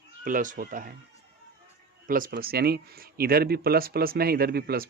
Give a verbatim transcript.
plus होता है, plus plus, यानी इधर भी प्लस प्लस में है, इधर भी प्लस